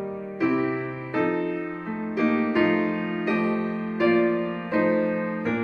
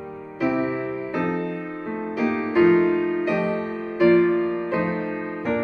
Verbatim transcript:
(no speech)